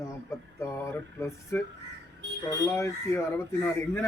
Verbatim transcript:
നാൽപ്പത്താറ് പ്ലസ് തൊള്ളായിരത്തി അറുപത്തിനാല് ഇങ്ങനെ